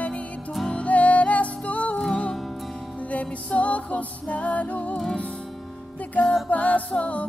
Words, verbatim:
plenitud eres tú, de mis ojos la luz, de cada paso